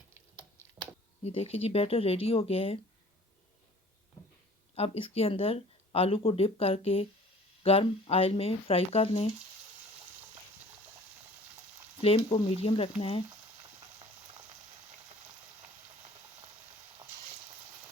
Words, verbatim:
ये देखिए जी batter ready हो गया है। अब इसके अंदर आलू को डिप करके गर्म ऑयल में फ्राई कर लें। फ्लेम को मीडियम रखना है।